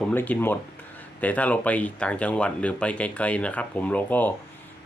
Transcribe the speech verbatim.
ผมเลยกินหมดแต่ถ้าเราไปต่างจังหวัดหรือไปไกลๆนะครับผมเราก็